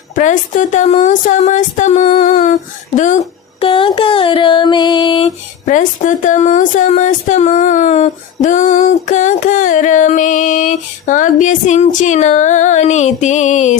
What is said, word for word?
ప్రస్తుతము సమస్తము దుఃఖకరమే, ప్రస్తుతము సమస్తము దుఃఖకరమే. అభ్యసించిన నీతి